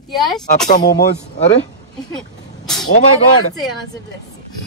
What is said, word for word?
यश आपका मोमोज। अरे oh my God.